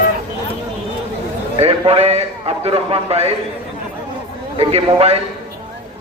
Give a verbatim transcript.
এরপরে আব্দুর রহমান ভাই একটি মোবাইল